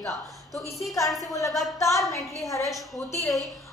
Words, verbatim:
तो इसी कारण से वो लगातार मेंटली हरेश होती रही